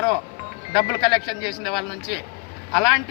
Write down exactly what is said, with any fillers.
డబ్బులు కలెక్షన్ చేసిన వాళ్ళ నుంచి అలాంటి